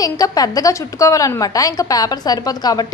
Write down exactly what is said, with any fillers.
ఇంకా పెద్దగా చుట్టుకోవాలన్నమాట. ఇంకా పేపర్ సరిపోదు కాబట్టి